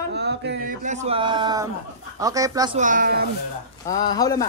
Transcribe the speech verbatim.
Okay, plus one. Okay, plus one. Uh, how lama?